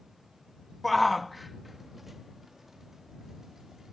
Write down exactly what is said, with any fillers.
Fuck!